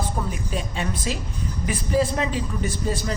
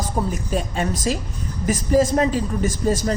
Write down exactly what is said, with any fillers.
को हम लिखते हैं m से, डिस्प्लेसमेंट इंटू डिस्प्लेसमेंट